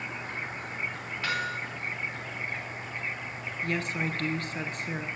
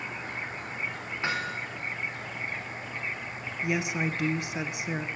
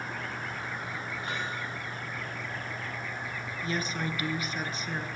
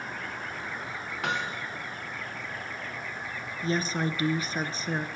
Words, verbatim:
"Yes, I do," said Sarah.